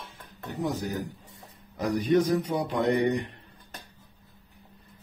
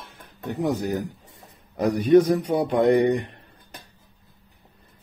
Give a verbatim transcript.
Mal sehen. Also hier sind wir bei